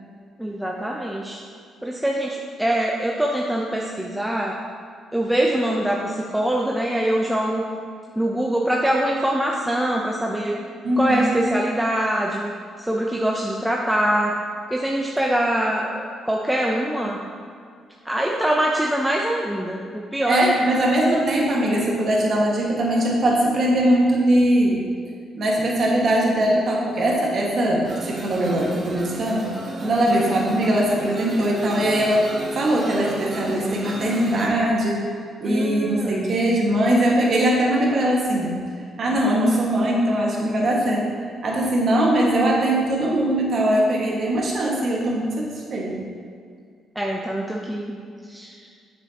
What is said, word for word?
Exatamente. Por isso que a gente eh, eu tô tentando pesquisar, eu vejo o nome da psicóloga, né, e aí eu jogo no Google pra ter alguma informação, pra saber qual é a Uhum. especialidade, sobre o que gosta de tratar, porque se a gente pegar qualquer uma, aí traumatiza mais ainda. O pior é É, mas ao mesmo tempo, amiga, se eu puder te dar uma dica, também a gente não pode se prender muito de na especialidade dela e tal, porque essa essa psicóloga agora que eu tô buscando, quando ela veio falar comigo, ela se apresentou e tal, e aí ela falou que ela é especialista em maternidade e não sei o Hum. quê, de mães, aí eu peguei e até mandei pra ela assim: "Ah, não, eu não sou mãe, então acho que não vai dar certo". Ela disse assim: "Não, mas eu atendo todo mundo e tal". Aí eu peguei e dei uma chance e eu tô muito satisfeita. É, então eu tenho que